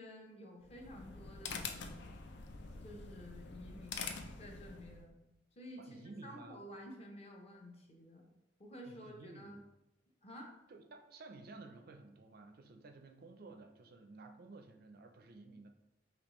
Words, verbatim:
有非常多的就是移民在这边，所以其实生活完全没有问题的，不会说觉得啊。就像像你这样的人会很多吗？就是在这边工作的，就是拿工作签证的，而不是移民的。